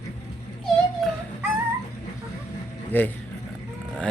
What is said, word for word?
Okay.